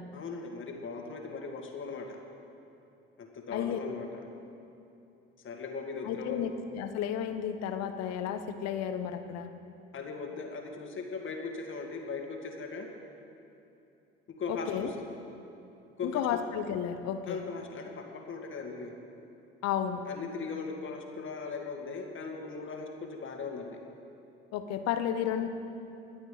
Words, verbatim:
అవునండి. మరి బాత్రూమ్ అయితే మరి వర్స్ట్‌గా అనమాట. అంత అయ్యే దారుణమనమాట. సర్లే బాబు ఇది అయితే వద్దురా బాబు నెక్స్ట్ అసలేమైంది? తర్వాత ఎలా సెటిలయ్యారు మరక్కడ? అది వద్దు అది చూసి ఇంక బయటకొచ్చేసామండి. బయటకొచ్చేసాక ఇంకో ఓకే. హాస్టల్ చూసాం. ఇంకో ఇంకో హాస్టల్ హాస్టల్‌కెళ్లారు. ఆ! ఓకే. ఇంకో హాస్టల్ అంటే పక్క పక్కనే ఉంటాయి కదండీ! అవును. అన్నీ తిరిగామండి. ఇంకో హాస్టల్ కూడా అలాగే ఉంది. కానీ ఒక మూడో హాస్టల్ కొంచెం బానే ఉందండి. ఓకే. పర్లేదు. ఈ రొన్